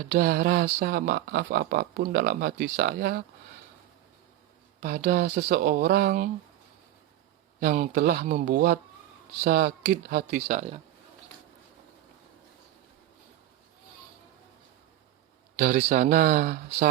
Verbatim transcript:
Ada rasa maaf apapun dalam hati saya pada seseorang yang telah membuat sakit hati saya. Dari sana saya